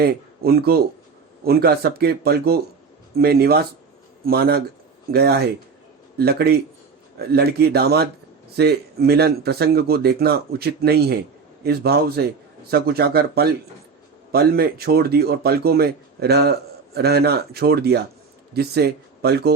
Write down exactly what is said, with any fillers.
उनको उनका सबके पलकों में निवास माना गया है। लकड़ी लड़की दामाद से मिलन प्रसंग को देखना उचित नहीं है। इस भाव से सकुचाकर पल पल में छोड़ दी और पलकों में रह रहना छोड़ दिया, जिससे पलकों